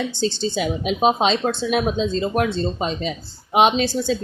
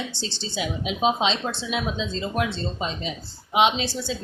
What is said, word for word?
Sixty seven, alpha five percent है मतलब zero point zero five है। आपने इसमें से